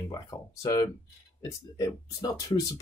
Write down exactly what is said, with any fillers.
black hole. So it's it's not too surprising